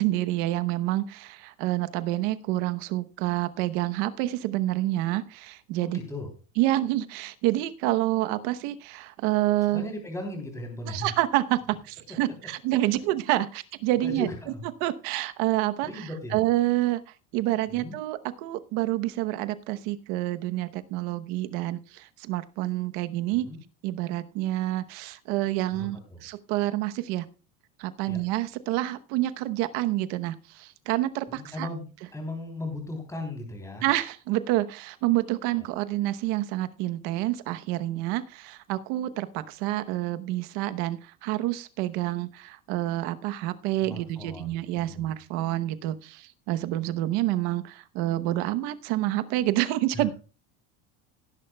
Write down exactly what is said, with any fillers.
Sendiri ya, yang memang, eee, notabene kurang suka pegang HP sih sebenarnya. Oh Jadi gitu? iya, jadi kalau apa sih, Sukanya eee dipegangin gitu handphone-nya? Enggak juga Enggak jadinya juga? eee, apa, Ribet ya? eee, ibaratnya Mhm. tuh aku baru bisa beradaptasi ke dunia teknologi dan smartphone kayak gini, Mhm. ibaratnya, eee, yang Kenapa tuh? super masif ya, kapan Iya. ya, setelah punya kerjaan gitu. Nah, karena Mmm, terpaksa emang gitu. emang membutuhkan gitu ya? Nah, betul, membutuhkan Ya. koordinasi yang sangat intens, akhirnya aku terpaksa, eee, bisa dan harus pegang, eee, apa, HP gitu jadinya Smartphone, iya mhm. smartphone gitu. Eee, sebelum-sebelumnya memang, eee, bodo amat sama HP gitu. Jad